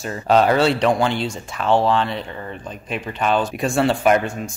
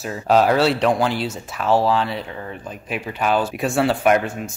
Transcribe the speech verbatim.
Uh, I really don't want to use a towel on it or like paper towels because then the fibers and